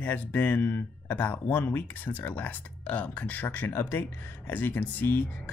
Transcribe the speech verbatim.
It has been about one week since our last um, construction update. As you can see,